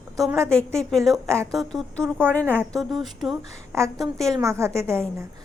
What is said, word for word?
তোমরা দেখতেই পেলেও এত তুরতুর করে না, এত দুষ্টু, একদম তেল মাখাতে দেয় না।